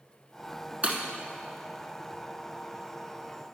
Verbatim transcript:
(no speech)